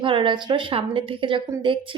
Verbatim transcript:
ভালো লাগছিল সামনে থেকে যখন দেখছি